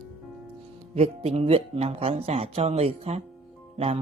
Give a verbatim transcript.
Việc tình nguyện làm khán giả cho người khác là